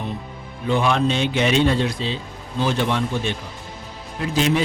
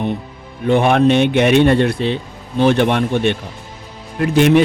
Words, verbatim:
लोहार ने गहरी नज़र से नौजवान को देखा, फिर धीमे